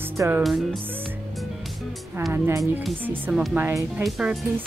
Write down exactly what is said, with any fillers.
stones, and then you can see some of my paper pieces.